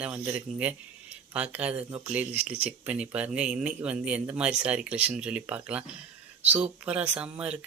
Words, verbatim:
தான் வந்திருக்குங்க. பார்க்காதவங்க ப்ளேலிஸ்ட்டில் செக் பண்ணி பாருங்கள். இன்றைக்கி வந்து எந்த மாதிரி சாரீ கலெக்ஷன் சொல்லி பார்க்கலாம். சூப்பராக செம்ம இருக்குது.